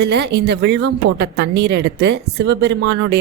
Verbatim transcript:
அதில் இந்த வில்வம் போட்ட தண்ணீர் எடுத்து சிவபெருமானுடைய